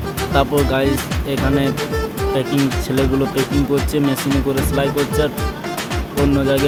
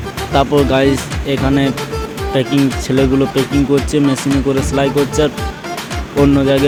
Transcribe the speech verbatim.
তারপর গাইস এখানে প্যাকিং ছেলেগুলো প্যাকিং করছে, মেশিনে করে সেলাই করছে, অন্য জায়গায়